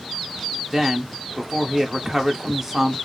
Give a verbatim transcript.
Then, before he had recovered from the somnolence,